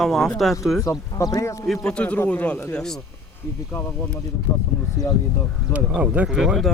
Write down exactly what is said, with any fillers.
Mafuta é tu? E po ty drugu dole, jasno. I di kava godina di do customer si javi do dole. A, dakle,